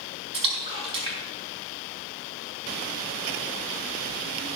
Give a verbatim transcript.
(no speech)